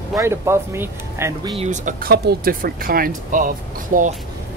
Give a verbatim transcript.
right above me, and we use a couple different kinds of cloth